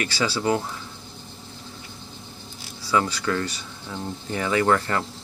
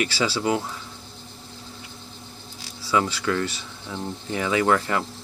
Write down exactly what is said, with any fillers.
accessible thumb screws, and yeah, they work out